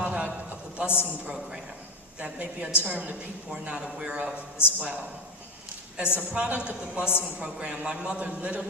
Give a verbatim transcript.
product of the busing program. That may be a term that people are not aware of as well. As a product of the busing program, my mother literally